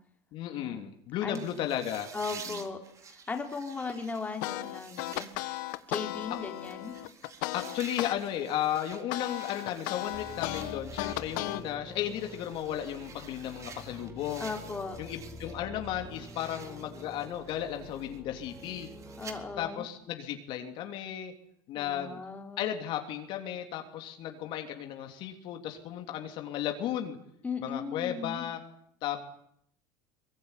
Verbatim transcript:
Mm, blue na An blue talaga. opo. Ano pong mga ginawa niyo na caving, Ak ganyan? actually ano, eh, ah, yung unang ano namin sa one week namin dun siyempre yung una eh, hindi na siguro mawawala yung pagbili ng mga pasalubong. Opo. Yung ib yung ano naman is parang mag-aano, gala lang sa within the city. Oo. Tapos nag-zipline kami, nag ay Wow. nag-hopping kami, tapos nag kumain kami ng mga seafood, ta's pumunta kami sa mga lagoon, mga kuweba, Mm. tap